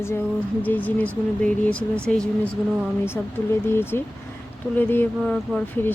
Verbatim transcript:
যে জিনিসগুলো বেরিয়েছিল সেই জিনিসগুলো আমি সব তুলে দিয়েছি। তুলে দিয়ে পর পর ফ্রিজ